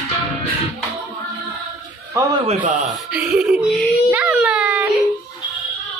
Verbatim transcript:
Oh, may boy pa. Naman!